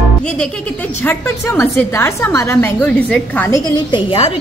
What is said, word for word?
ये देखिए कितने झटपट से मजेदार सा हमारा मैंगो डिजर्ट खाने के लिए तैयार